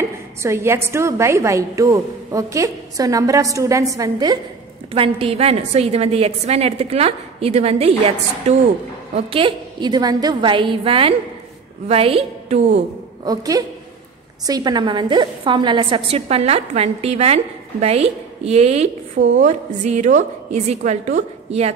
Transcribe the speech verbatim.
So x two by y two. Okay. So number of students வந்து twenty-one. So இது வந்து x one எடுத்துக்கலாம். இது வந்து x two. Okay. இது வந்து y one, y two. Okay. So இப்போ நம்ம வந்து formula substitute பண்ணலாம். twenty-one by eight four zero is equal to x